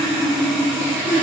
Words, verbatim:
(no speech)